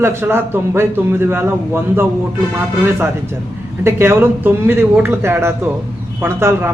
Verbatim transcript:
లక్షల తొంభై తొమ్మిది వేల వంద ఓట్లు మాత్రమే సాధించారు. అంటే కేవలం తొమ్మిది ఓట్ల తేడాతో కొనతాల